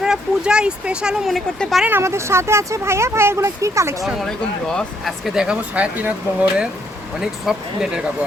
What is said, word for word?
আপনারা পূজা স্পেশালও মনে করতে পারেন। আমাদের সাথে আছে ভাইয়া। ভাইয়াগুলো কি কালেকশন? আসসালামু আলাইকুম বস, আজকে দেখাবো সাড়ে তিন হাত বহরের অনেক সফট প্লেটের কাপড়।